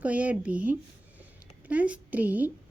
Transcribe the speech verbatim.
square b plus three